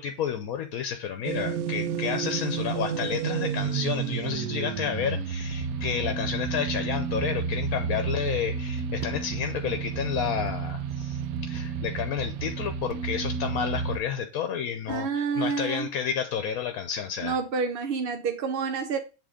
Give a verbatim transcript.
tipo de humor y tú dices, pero mira, ¿qué, qué haces censurar? O hasta letras de canciones. Yo no sé si tú llegaste a ver que la canción esta de Chayanne, Torero, quieren cambiarle, están exigiendo que le quiten la... le cambien el título porque eso está mal las corridas de toro y no, ah. no está bien que diga Torero la canción. O sea, no, pero imagínate cómo van a hacer